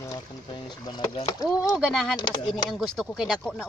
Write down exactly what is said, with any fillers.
Akan kayo sa banagan. Oo, ganahan mas ini ang gusto ko kay dako na